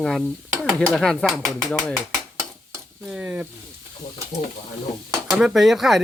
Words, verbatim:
งานเฮ็ดอาหารสามคนพี่น้องเอ้ยแม่โคตรโคกอ่ะน้องทำไมไปเฮ็ดขาย